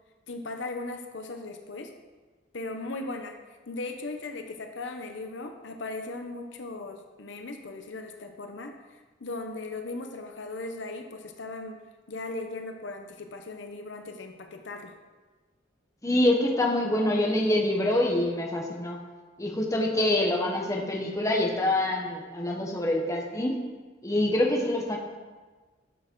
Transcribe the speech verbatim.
tipar algunas cosas después, pero muy buena. De hecho, ahorita de que sacaron el libro, aparecieron muchos memes, por decirlo de esta forma, donde los mismos trabajadores de ahí pues estaban ya leyendo por anticipación el libro antes de empaquetarlo. Sí, es que está muy bueno. Yo leí el libro y me fascinó. Y justo vi que lo van a hacer película y estaban hablando sobre el casting. Y creo que sí lo están